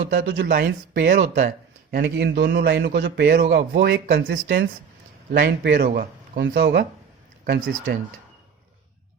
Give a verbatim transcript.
होता है तो जो लाइंस पेयर होता है, यानी कि इन दोनों लाइनों का जो पेयर होगा वो एक कंसिस्टेंस लाइन पेयर होगा। कौन सा होगा? कंसिस्टेंट।